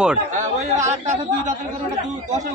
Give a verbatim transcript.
ওই আটটা আছে দুই দাঁতের করে ওটা দশ